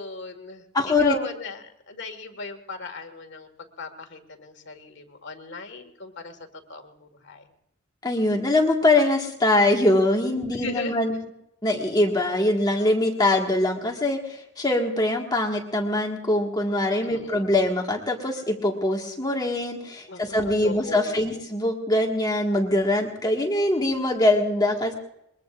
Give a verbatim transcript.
Ako Ikaw rin. ba na naiiba yung paraan mo ng pagpapakita ng sarili mo online kumpara sa totoong buhay? Ayun, alam mo parehas tayo, hindi naman naiiba, yun lang limitado lang kasi siyempre ang pangit naman kung kunwari may Mm. problema ka tapos ipo-post mo rin, Oo, sasabihin mo sa totoo. Facebook ganyan, magra-rant ka, yun yung hindi maganda kas